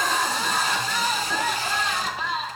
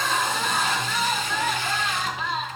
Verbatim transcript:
(no speech)